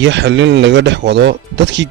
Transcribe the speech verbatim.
iyo xalin laga dhex wado dadkii